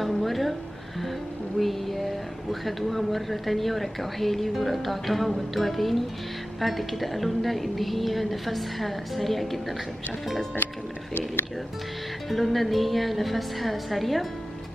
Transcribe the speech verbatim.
مرة وخدوها مرة تانية ورجعوها لي ورضعتها وودوها تاني. بعد كده قالوا لنا ان هي نفسها سريع جدا، مش عارفه لازقه الكاميرا فيا ليه كده. قالوا لنا ان هي نفسها سريع